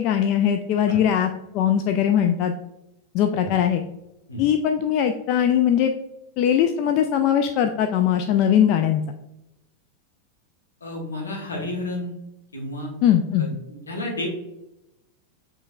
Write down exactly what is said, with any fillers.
गाणी आहेत किंवा जी रॅप साँग्स वगैरे म्हणतात, जो प्रकार आहे, हं. ती पण तुम्ही ऐकता आणि म्हणजे प्लेलिस्टमध्ये समावेश करता का मग अशा नवीन गाण्यांचा? अ, मला हरिहरन किंवा हं, अ, हं. त्याला डे